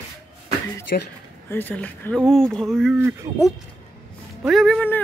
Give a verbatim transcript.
चल अरे चल ओ भाई ओ भाई अभी मैंने